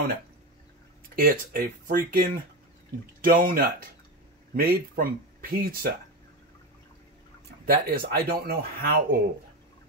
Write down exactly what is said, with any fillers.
donut. It's a freaking donut made from pizza. That is, I don't know how old.